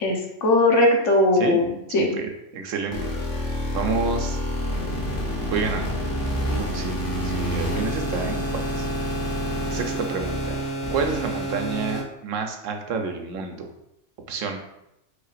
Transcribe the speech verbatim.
Es ¿Sí? correcto. Sí. Okey, excelente. Vamos voy ganando. Uy, sí, sí, apenas está en empates. Sexta pregunta, ¿cuál es la montaña más alta del mundo? Opción